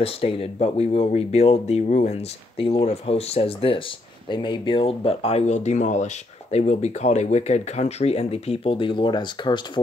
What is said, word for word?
devastated, but we will rebuild the ruins. The Lord of hosts says this, they may build, but I will demolish. They will be called a wicked country, and the people the Lord has cursed for